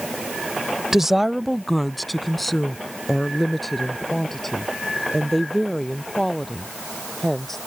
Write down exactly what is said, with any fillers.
Desirable goods to consume are limited in quantity, and they vary in quality. Hence,